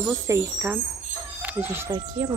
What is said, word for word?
vocês, tá? A gente tá aqui, ó.